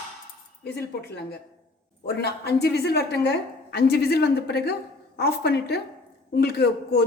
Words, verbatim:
Whistle போட்டுடலாங்க. ஒரு நான் அஞ்சு விசில் வரட்டுங்க. அஞ்சு விசில் வந்த பிறகு ஆஃப் பண்ணிவிட்டு உங்களுக்கு